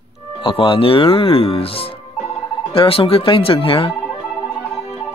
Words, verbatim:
Aqua News. There are some good things in here.